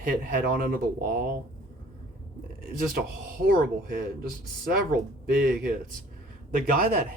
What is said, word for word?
hit head on into the wall. Just a horrible hit. Just several big hits. The guy that